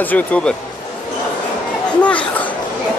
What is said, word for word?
يوتيوبر ماركو.